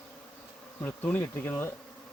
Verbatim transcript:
തുണി ഇട്ടിരിക്കുന്നത്